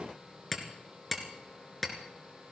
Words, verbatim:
(no speech)